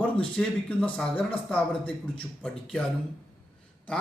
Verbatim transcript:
അവർ നിക്ഷേപിക്കുന്ന സഹകരണ സ്ഥാപനത്തെക്കുറിച്ച് പഠിക്കാനും